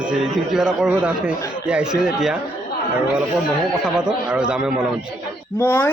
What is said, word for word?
এইখিনি কিবা এটা কৰিব তাৰমানে ই আহিছে যেতিয়া আৰু অলপ মহো কথা পাতোঁ আৰু যামেই মলম মই